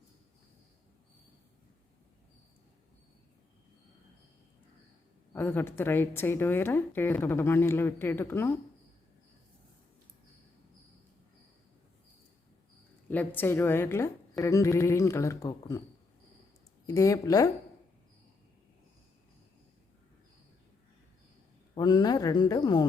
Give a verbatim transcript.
அதுக்கடுத்து right side ஒயரை மணியில் விட்டு எடுக்கணும். லெஃப்ட் சைடு ஒயரில் ரெண்டு க்ரீன் கலர் கோக்கணும். இதே போல் ஒன்று ரெண்டு மூணு